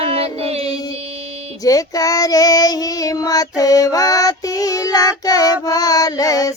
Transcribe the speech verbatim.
जे करे हिम्मत वाती लक भाल